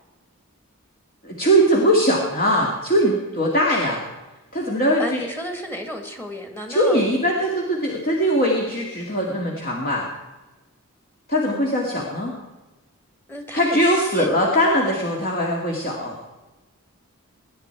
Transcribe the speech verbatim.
蚯蚓怎么会小呢？蚯蚓多大呀？它怎么着？呃，你说的是哪种蚯蚓呢？蚯蚓一般它都是它就我一只指头那么长吧，它怎么会叫小呢？呃，它只有死了干了的时候，它还会小。